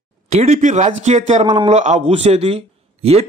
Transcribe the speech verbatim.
TDP రాజకీయ తీర్మానంలో ఆ ఊసేది, AP